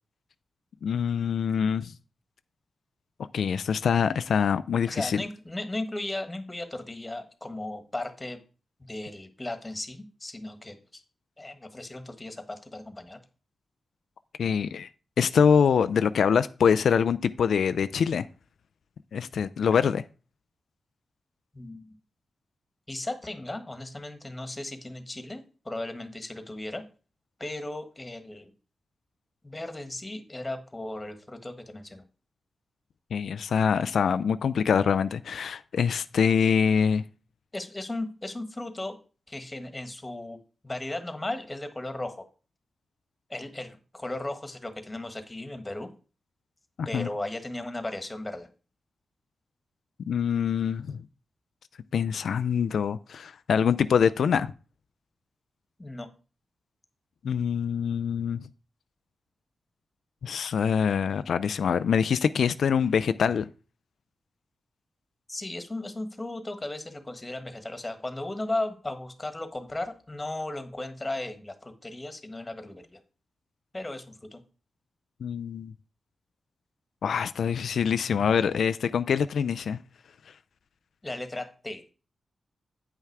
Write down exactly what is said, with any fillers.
Mm, ok, esto está, está muy O sea, no, difícil. in- no- no incluía, no incluía tortilla como parte del plato en sí, sino que pues, eh, me ofrecieron tortillas aparte para acompañar. Que esto de lo que hablas puede ser algún tipo de, de chile, este, lo verde. Mm. Quizá tenga, honestamente no sé si tiene chile, probablemente si lo tuviera, pero el verde en sí era por el fruto que te menciono. Ok, está, está muy complicado realmente. Este, Es, es un, es un fruto que gen- en su variedad normal es de color rojo. El, el color rojo es lo que tenemos aquí en Perú, ajá. pero allá tenían una variación verde. Mm, estoy pensando. ¿Algún tipo de tuna? No, Mm, es eh, rarísimo. A ver, me dijiste que esto era un vegetal. sí, es un, es un fruto que a veces lo consideran vegetal. O sea, cuando uno va a buscarlo comprar, no lo encuentra en la frutería, sino en la verdulería. Pero es un fruto. Mm, ah, está dificilísimo. A ver, este, ¿con qué letra inicia? La letra T.